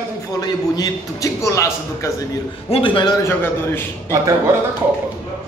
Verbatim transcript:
Com um voleio bonito, ticolaço do Casemiro. Um dos melhores jogadores até agora da Copa.